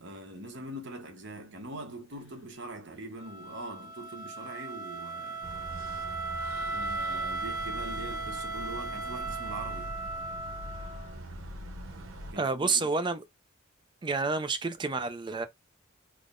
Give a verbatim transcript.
آه، نزل منه ثلاث اجزاء. كان هو دكتور طب شرعي تقريبا، واه دكتور طب شرعي و آه، بيحكي بقى اللي هي القصه كله. هو كان في واحد اسمه العربي، كان آه، بص، في. هو انا يعني انا مشكلتي مع ال